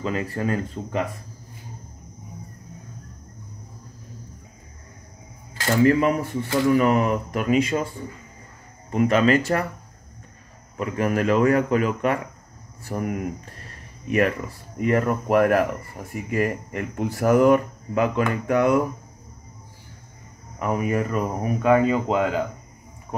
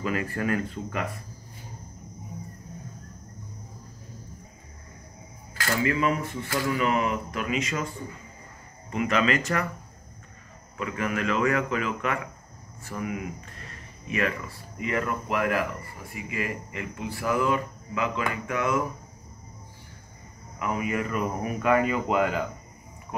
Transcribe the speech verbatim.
conexión en su casa. También vamos a usar unos tornillos punta mecha, porque donde lo voy a colocar son hierros, hierros cuadrados, así que el pulsador va conectado a un hierro, un caño cuadrado.